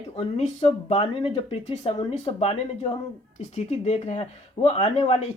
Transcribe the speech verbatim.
उन्नीस सौ बानवे में जो पृथ्वी उन्नीस सौ बानवे में जो हम स्थिति देख रहे हैं वो आने वाले